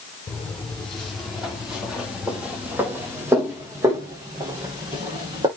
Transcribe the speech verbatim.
(no speech)